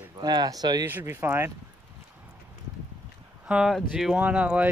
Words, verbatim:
Yeah, so you should be fine. Uh, do you wanna like